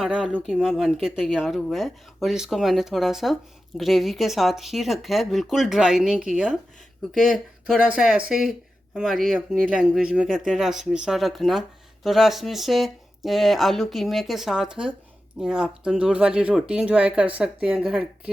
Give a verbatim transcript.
हमारा आलू कीमा बन के तैयार हुआ है और इसको मैंने थोड़ा सा ग्रेवी के साथ ही रखा है, बिल्कुल ड्राई नहीं किया, क्योंकि थोड़ा सा ऐसे ही हमारी अपनी लैंग्वेज में कहते हैं रसमी सा रखना। तो रसमी से आलू कीमे के साथ आप तंदूर वाली रोटी इंजॉय कर सकते हैं घर के